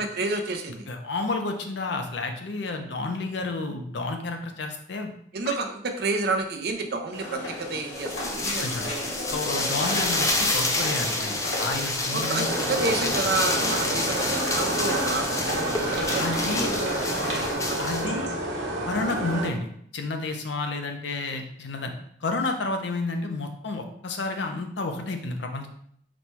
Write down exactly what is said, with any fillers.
Craze వచ్చేసింది. మామూలుగా వచ్చిందా? అసలు యాక్చువల్లీ డాన్‌లీ గారు డాన్ క్యారెక్టర్ చేస్తే ఎందుకు అంత క్రేజ్ రావడానికి ఏంటి డాన్‌లీ ప్రత్యేకత ఏంటి అసలు? సో డాన్‌లీ వచ్చి సౌత్ కొరియా అండి. ఆయన యుద్ధం చేసింది కదా! అది అది కరోనాకు ముందండి. చిన్న దేశమా లేదంటే చిన్నదని. కరోనా తర్వాత ఏమైందంటే మొత్తం ఒక్కసారిగా అంతా ఒకటైపోయింది ప్రపంచం.